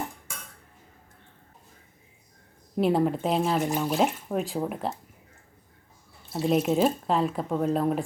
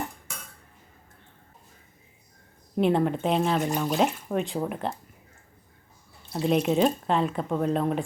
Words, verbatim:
ഇനി നമ്മുടെ തേങ്ങാ വെള്ളം കൂടെ ഒഴിച്ചു കൊടുക്കാം. അതിലേക്കൊരു കാൽ കപ്പ് വെള്ളവും കൂടെ